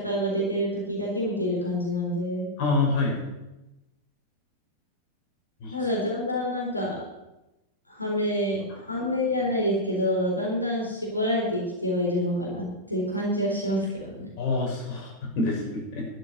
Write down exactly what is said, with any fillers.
が出てる時だけ見てる感じなんで。ああ、はい。うん。ただ、だんだんなんか、判明判明ではないですけど、だんだん絞られてきてはいるのかなっていう感じはしますけどね。ああ、そうなんですね。